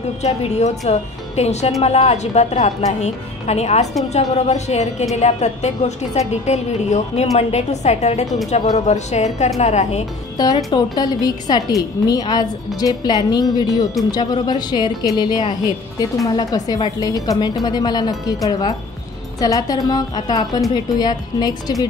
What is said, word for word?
यूट्यूबच्या व्हिडिओचं tension मला अजिबात राहत नाही आणि आज तुमच्याबरोबर शेअर केलेल्या प्रत्येक गोष्टीचा detail video me Monday to Saturday तुमच्याबरोबर शेअर करणार आहे। तर टोटल वीकसाठी मी आज जे प्लॅनिंग व्हिडिओ तुमच्याबरोबर शेअर केलेले आहेत ते तुम्हाला कसे वाटले हे कमेंटमध्ये मला नक्की कळवा। चला तर मग आता आपण भेटूयात नेक्स्ट व्हिडिओ